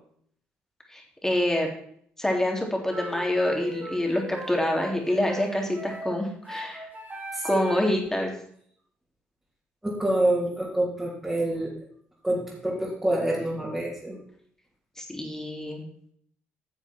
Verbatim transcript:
eh, salían sus papás de mayo y, y los capturabas y, y les hacías casitas con, con Sí, hojitas. o con, o con papel, con tus propios cuadernos a veces. Sí.